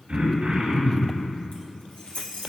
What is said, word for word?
(no speech)